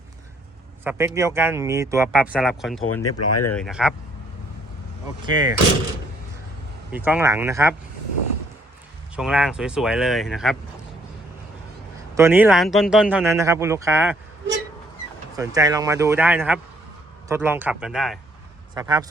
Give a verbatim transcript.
สเปคเดียวกันมีตัวปรับสลับคอนโทรลเรียบร้อยเลยนะครับโอเคมีกล้องหลังนะครับช่วงล่างสวยๆเลยนะครับตัวนี้ร้านต้นๆเท่านั้นนะครับคุณลูกค้าสนใจลองมาดูได้นะครับทดลองขับกันได้สภาพ